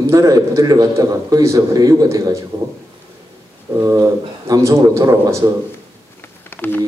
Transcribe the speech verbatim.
나라에 붙들려갔다가 거기서 회유가 돼가지고 어, 남송으로 돌아와서 이